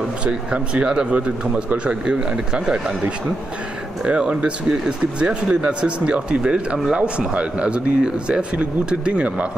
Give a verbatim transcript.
Kein Psychiater würde Thomas Gottschalk irgendeine Krankheit andichten. Und es, es gibt sehr viele Narzissten, die auch die Welt am Laufen halten, also die sehr viele gute Dinge machen.